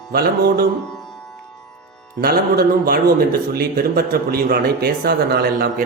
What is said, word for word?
வளமோடும் நலமுடனும் வாழ்வோம் என்று சொல்லி பெரும்பற்ற புலியூரானை பேசாத நாளெல்லாம்